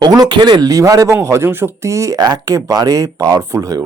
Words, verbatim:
ওগুলো খেলে লিভার এবং হজম শক্তি একেবারে পাওয়ারফুল হয়ে